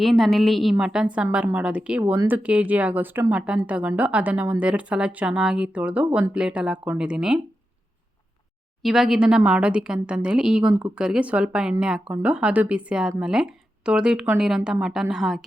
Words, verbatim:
ನಾನಿಲ್ಲಿ ಈ ಮಟನ್ ಸಾಂಬಾರು ಮಾಡೋದಕ್ಕೆ ಒಂದು ಕೆ ಜಿ ಆಗೋಷ್ಟು ಮಟನ್ ತಗೊಂಡು ಅದನ್ನು ಒಂದೆರಡು ಸಲ ಚೆನ್ನಾಗಿ ತೊಳೆದು ಒಂದು ಪ್ಲೇಟಲ್ಲಿ ಹಾಕ್ಕೊಂಡಿದ್ದೀನಿ. ಇವಾಗ ಇದನ್ನು ಮಾಡೋದಕ್ಕಂತಂದೇಳಿ ಈಗೊಂದು ಕುಕ್ಕರ್ಗೆ ಸ್ವಲ್ಪ ಎಣ್ಣೆ ಹಾಕ್ಕೊಂಡು ಅದು ಬಿಸಿ ಆದಮೇಲೆ ತೊಳೆದಿಟ್ಕೊಂಡಿರೋಂಥ ಮಟನ್ ಹಾಕಿ